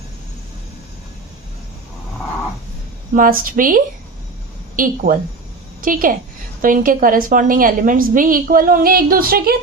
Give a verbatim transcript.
Must be equal, ठीक है। तो इनके करस्पॉन्डिंग एलिमेंट्स भी इक्वल होंगे एक दूसरे के,